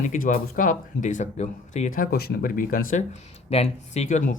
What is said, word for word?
यानी कि जवाब उसका आप दे सकते हो। तो ये था क्वेश्चन नंबर बी का आंसर। देन सी की ओर मूव